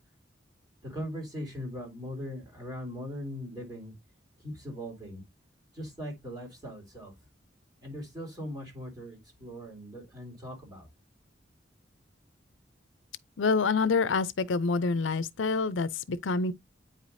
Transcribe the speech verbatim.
The conversation about modern around modern living keeps evolving, just like the lifestyle itself. And there's still so much more to explore and, lear- and talk about. Well, another aspect of modern lifestyle that's becoming